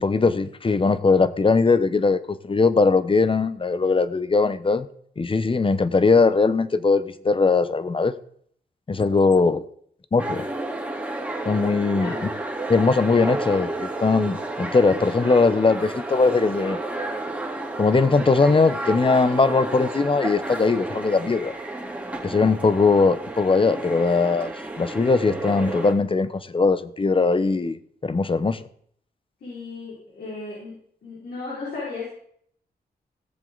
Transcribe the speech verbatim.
Poquito sí, sí, conozco de las pirámides, de quién las construyó, para lo que eran, la- lo que las dedicaban y tal. Y sí, sí, me encantaría realmente poder visitarlas alguna vez. Es algo hermoso. Son muy, muy hermosas, muy bien hechas, están enteras. Por ejemplo, las, de las de Egipto parece que, como tienen tantos años, tenían mármol por encima y está caído, solo queda piedra, que se ven un poco, un poco allá, pero las, las suyas sí están totalmente bien conservadas en piedra ahí, hermosa, hermosa. Sí, eh, n- n- no, no sabías.